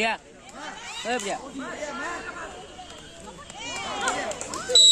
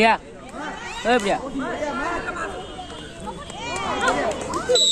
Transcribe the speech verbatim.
Yeah. Up, yeah.